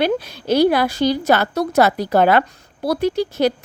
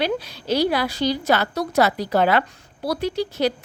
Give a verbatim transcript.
এই রাশির জাতক জাতিকারা প্রতিটি ক্ষেত্রে